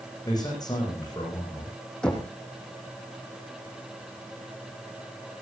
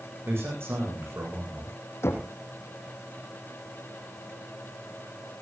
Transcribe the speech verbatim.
They sat silent for a while.